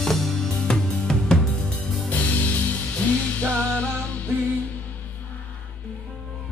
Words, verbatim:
Jika nanti